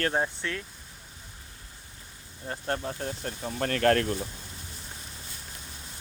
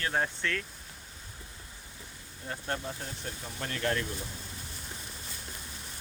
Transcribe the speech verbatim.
যাচ্ছি রাস্তার পাশে দেখছেন কোম্পানির গাড়িগুলো।